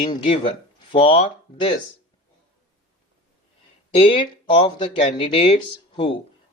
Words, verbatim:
been given for this. Eight of the candidates who